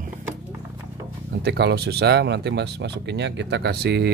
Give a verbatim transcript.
Nanti kalau susah nanti mas masukinnya kita kasih